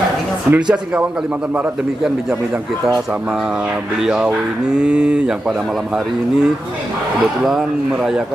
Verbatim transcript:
Indonesia Singkawang Kalimantan Barat, demikian bincang-bincang kita sama beliau ini yang pada malam hari ini kebetulan merayakan